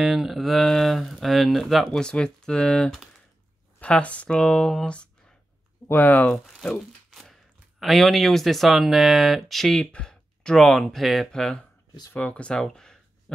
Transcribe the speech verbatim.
in there, and that was with the pastels. Well, I only use this on uh, cheap drawn paper. Just focus out.